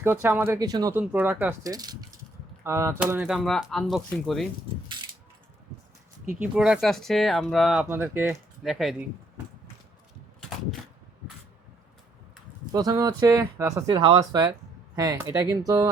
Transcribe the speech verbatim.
হচ্ছে আমাদের কিছু নতুন প্রোডাক্ট আসছে, চলুন এটা আমরা আনবক্সিং করি। কি কি প্রোডাক্ট আসছে আমরা আপনাদেরকে দেখাই দিই। প্রথমে হচ্ছে রাসাসির হাওয়াস ফায়ার। হ্যাঁ, এটা কিন্তু